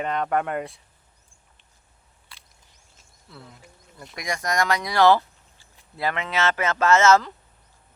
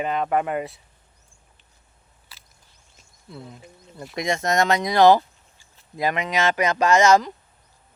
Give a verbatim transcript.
na farmers. Hmm. Nagpitas na naman yun, oh. Hindi naman nga pinapaalam.